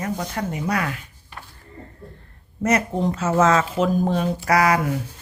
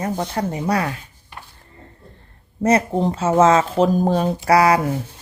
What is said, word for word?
ยังบ่ทันได้มาแม่กุมภาวาคนเมืองกาญ